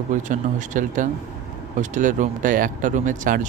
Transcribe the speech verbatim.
পরিচ্ছন্ন হোস্টেলটা হোস্টেলের রুমটা একটা রুমে চারজন